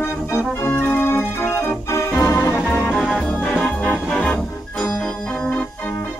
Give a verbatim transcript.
(no speech)